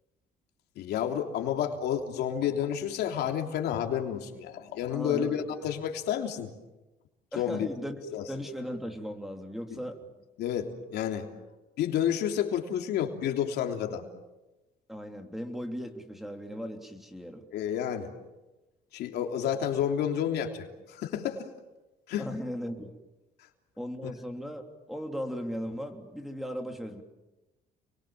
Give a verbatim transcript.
Yavru ama bak o zombiye dönüşürse halin fena, haberin olsun yani. Yanında öyle bir Aynen. adam taşımak ister misin? Zombi Dön- esasında. Dönüşmeden taşımam lazım. Yoksa Evet yani bir dönüşürse kurtuluşun yok, bir doksanlık adam. aynen. Benim boy bir yetmiş beş abi. Beni var ya çiğ çiğ yer o. Ee, yani şey, o, o zaten zombi olunca onu mu yapacak? Aynen öyle. Ondan sonra onu da alırım yanıma. Bir de bir araba çözmek.